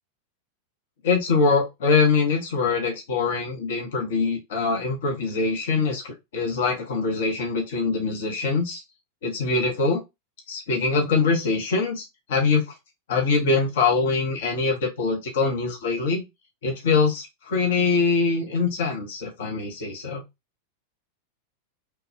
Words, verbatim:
It's wor I mean, it's worth exploring. The improvi uh, improvisation is cr- is like a conversation between the musicians. It's beautiful. Speaking of conversations, have you have you been following any of the political news lately? It feels pretty intense, if I may say so.